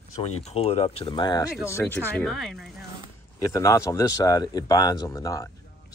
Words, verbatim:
So when you pull it up to the mast, it cinches here. Mine right now. If the knot's on this side, it binds on the knot.